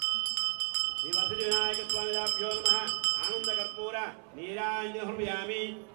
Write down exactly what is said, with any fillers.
శ్రీ వరసిద్ధి వినాయక స్వామి నమః ఆనంద కర్పూర నీరాంజన హృదయామి